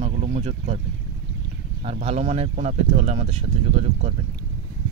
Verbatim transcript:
পোনাগুলো মজুত করবেন। আর ভালো মানের পোনা পেতে হলে আমাদের সাথে যোগাযোগ করবেন।